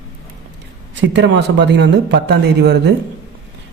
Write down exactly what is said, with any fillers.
சித்திரை மாதம் பார்த்திங்கன்னா வந்து பத்தாம் தேதி வருது.